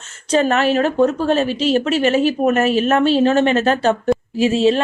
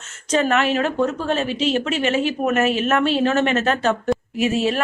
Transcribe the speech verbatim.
சரி, நான் என்னோட பொறுப்புகளை விட்டு எப்படி விலகி போனேன், எல்லாமே என்னோட மேலதான் தப்பு. இது எல்லாம்